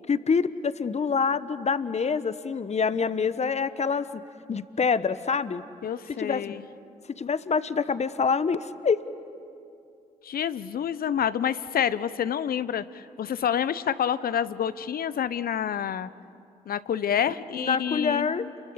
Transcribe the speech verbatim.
Pirpiri, assim, do lado da mesa, assim, e a minha mesa é aquelas de pedra, sabe? Eu se sei. Tivesse, se tivesse batido a cabeça lá, eu nem sei. Jesus amado, mas sério, você não lembra? Você só lembra de estar colocando as gotinhas ali na, na colher e... Na colher